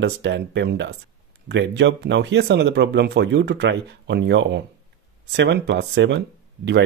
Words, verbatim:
understand PEMDAS. Great job. Now here's another problem for you to try on your own. seven plus seven divided